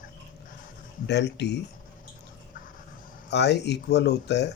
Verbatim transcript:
del t, I equal होता है